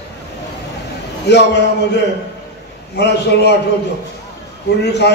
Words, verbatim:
या वयामध्ये मला सर्व आठवतं. पूर्वी काय